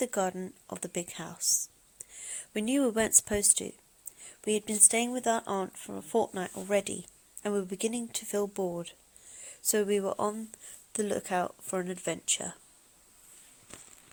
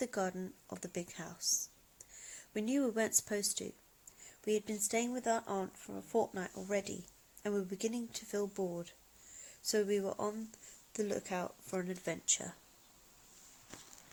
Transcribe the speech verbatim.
the garden of the big house. We knew we weren't supposed to. We had been staying with our aunt for a fortnight already, and we were beginning to feel bored, so we were on the lookout for an adventure.